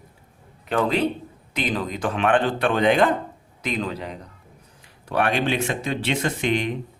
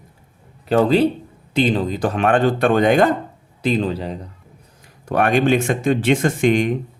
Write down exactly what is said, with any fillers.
क्या होगी, तीन होगी। तो हमारा जो उत्तर हो जाएगा तीन हो जाएगा। तो आगे भी लिख सकते हो, जिससे